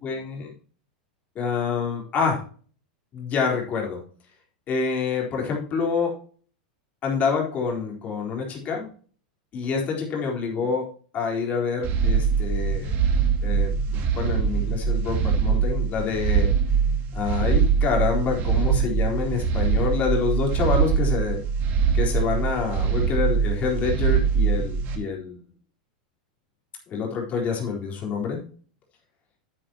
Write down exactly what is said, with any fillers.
Fue, am, ah, ya recuerdo. Eh, por ejemplo, andaba con con una chica, y esta chica me obligó a ir a ver, este, eh, bueno, en inglés es Brokeback Mountain, la de, ay caramba, ¿cómo se llama en español? La de los dos chavalos que se que se van a güey, que era el el Heath Ledger y el y el el otro actor, ya se me olvidó su nombre.